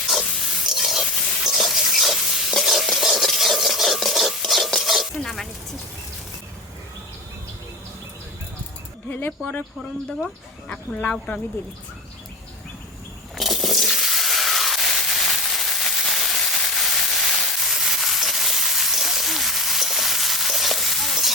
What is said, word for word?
নামা নিচ্ছি, ঢেলে পরে ফোড়ন দেবো। এখন লাউটা আমি দিয়ে দিচ্ছি।